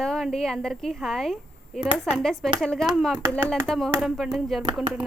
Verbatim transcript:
Hello అండి, అందరికీ hi. ఈరోజు సండే స్పెషల్గా మా పిల్లలంతా మొహరం పండుగ జరుపుకుంటున్నారు.